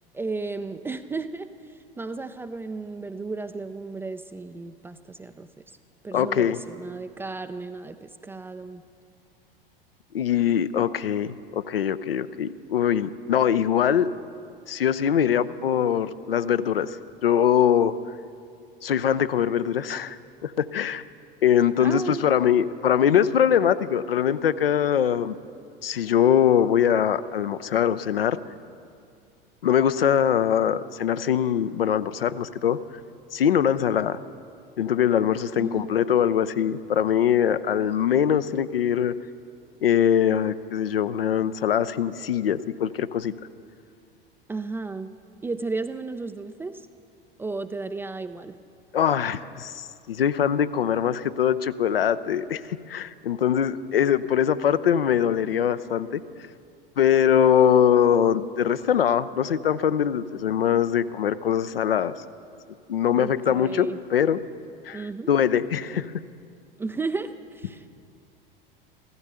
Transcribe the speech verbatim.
Eh, vamos a dejarlo en verduras, legumbres y pastas y arroces. Pero Ok. no eso, nada de carne, nada de pescado. Y, ok, ok, ok, ok. Uy, no, igual, sí o sí me iría por las verduras. Yo soy fan de comer verduras. Entonces, pues Ah, para mí, para mí no es problemático. Realmente acá, si yo voy a almorzar o cenar, no me gusta cenar sin, bueno, almorzar más que todo, sin una ensalada. Siento que el almuerzo está incompleto o algo así. Para mí, eh, al menos tiene que ir, eh, qué sé yo, una ensalada sencilla, así, cualquier cosita. ajá. ¿Y echarías de menos los dulces? ¿O te daría igual? Ay, sí soy fan de comer más que todo chocolate. Entonces, ese- por esa parte me dolería bastante. Pero de resto no, no soy tan fan del dulce, soy más de comer cosas saladas. No me Ok. afecta mucho, pero Ujú. duele.